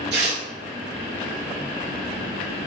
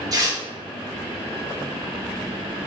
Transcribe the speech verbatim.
(no speech)